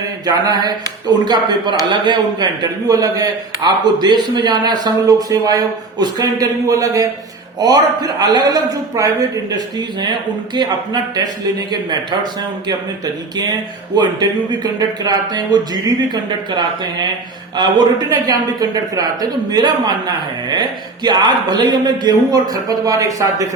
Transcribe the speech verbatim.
जाना है तो उनका पेपर अलग है, उनका इंटरव्यू अलग है। आपको देश में जाना है संघ लोक सेवा आयोग, उसका इंटरव्यू अलग है। और फिर अलग अलग जो प्राइवेट इंडस्ट्रीज हैं उनके अपना टेस्ट लेने के मेथड्स हैं, उनके अपने तरीके हैं। वो इंटरव्यू भी कंडक्ट कराते हैं, वो जीडी भी कंडक्ट कराते हैं, वो रिटन एग्जाम भी कंडक्ट कराते हैं। तो मेरा मानना है कि आज भले ही हमें गेहूं और खरपतवार एक साथ दिख